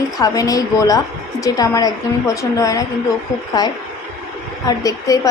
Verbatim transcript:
খাবেন এই গোলা, যেটা আমার একদমই পছন্দ হয় না, কিন্তু ও খুব খায়। আর দেখতেই